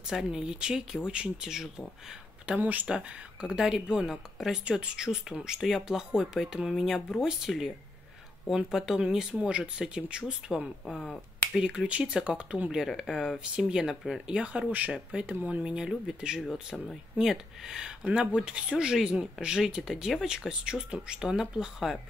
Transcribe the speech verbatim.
социальной ячейке очень тяжело. Потому что, когда ребенок растет с чувством, что я плохой, поэтому меня бросили, он потом не сможет с этим чувством э, переключиться, как тумблер э, в семье, например. Я хорошая, поэтому он меня любит и живет со мной. Нет, она будет всю жизнь жить, эта девочка, с чувством, что она плохая.